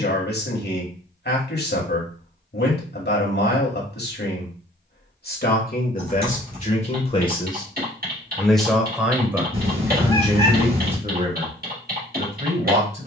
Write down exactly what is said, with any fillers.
Jarvis and he, after supper, went about a mile up the stream, stalking the best drinking places, when they saw a pine buck come gingerly into the river. The three walked to